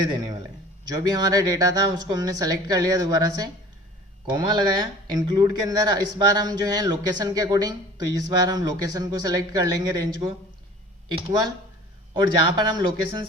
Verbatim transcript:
देने वाला है। जो भी हमारा डेटा था उसको हमने सेलेक्ट कर लिया, दोबारा से कोमा लगाया। इंक्लूड के अंदर इस बार हम जो है लोकेशन के अकॉर्डिंग, तो इस बार हम लोकेशन को सेलेक्ट कर लेंगे, रेंज को इक्वल, और जहाँ पर हम लोकेशन